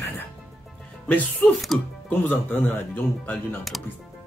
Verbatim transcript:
Mais sauf que, comme vous entendez dans la vidéo, on vous parle d'une entreprise